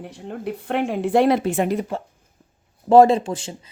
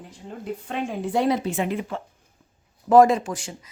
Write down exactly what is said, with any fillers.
కాంబినేషన్లో different and designer piece అండి ఇది బార్డర్ పోర్షన్.